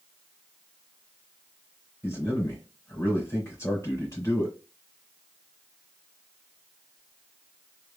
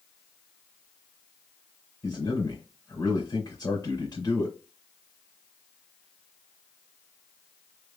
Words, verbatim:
He's an enemy. I really think it's our duty to do it.